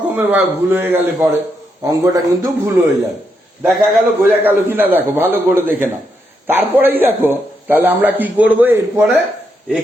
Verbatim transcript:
ভুল হয়ে গেলে পরে অঙ্কটা কিন্তু ভুল হয়ে যাবে। দেখা গেল বোঝা গেল কিনা দেখো, ভালো করে দেখে নাও। তারপরেই দেখো তাহলে আমরা কি করবো এরপরে